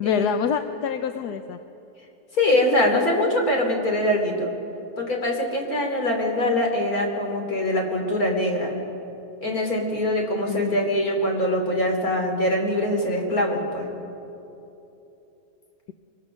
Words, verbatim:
¿Verdad? ¿Vos sabés cosas de esas? Sí, o sea, no sé mucho, pero me enteré de alguito. Porque parece que este año la Met Gala era como que de la cultura negra, en el sentido de cómo se vestían ellos cuando los pues ya estaban, ya eran libres de ser esclavos, pues.